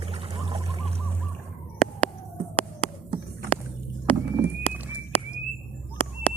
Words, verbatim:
(no speech)